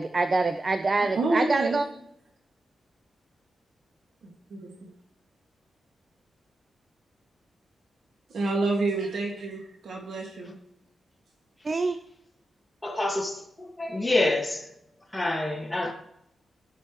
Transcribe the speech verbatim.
I gotta, I gotta, oh, I gotta go. And I love you. Thank you. God bless you. Hey, Apostle. Yes. Hi. I